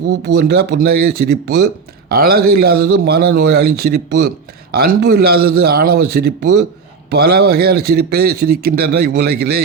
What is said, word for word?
பூப்பு என்ற புன்னகை சிரிப்பு, அழகு இல்லாதது மனநோயாளின் சிரிப்பு, அன்பு இல்லாதது ஆணவ சிரிப்பு, பல வகையான சிரிப்பை சிரிக்கின்றன இவ்வுலகிலே.